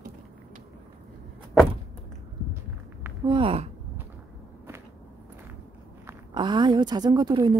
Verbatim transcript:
우와. 아, 여기 자전거 도로 있는